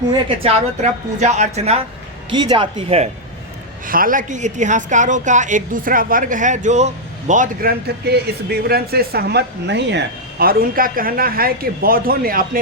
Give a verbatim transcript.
कुएं के चारों तरफ पूजा अर्चना की जाती है। हालांकि इतिहासकारों का एक दूसरा वर्ग है जो बौद्ध ग्रंथ के इस विवरण से सहमत नहीं है और उनका कहना है कि बौद्धों ने अपने